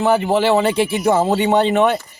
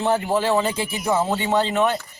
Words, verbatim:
মাছ বলে অনেকে, কিন্তু আমুরি মাছ নয়,